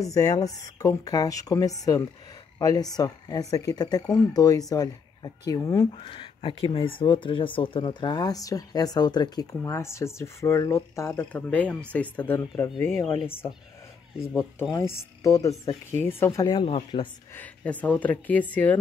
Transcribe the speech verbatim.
elas com cacho começando. Olha só, essa aqui tá até com dois, olha. Aqui um, aqui mais outro, já soltando outra haste. Essa outra aqui com hastes de flor lotada também, eu não sei se tá dando pra ver, olha só. Os botões, todas aqui são phalaenopsis. Essa outra aqui, esse ano,